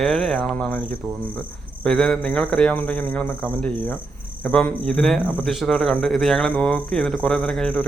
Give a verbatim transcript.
ഏഴയാണെന്നാണ് എനിക്ക് തോന്നുന്നത്. അപ്പോൾ ഇത് നിങ്ങൾക്കറിയാമെന്നുണ്ടെങ്കിൽ നിങ്ങളൊന്ന് കമൻറ്റ് ചെയ്യുക. അപ്പം ഇതിനെ അപ്രതീക്ഷിതമായിട്ട് കണ്ട് ഇത് ഞങ്ങളെ നോക്കി എന്നിട്ട് കുറേ നേരം കഴിഞ്ഞിട്ട്